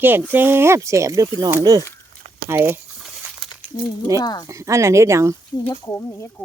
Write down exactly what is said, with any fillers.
แกงแซ่บแซ่บเด้อพี่น้องเด้อไห้นี่อันนั้นเฮ็ดหยังนี่เฮ็ดขมนี่เฮ็ดขม